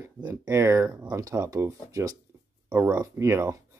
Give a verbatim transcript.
than air on top of just a rough, you know,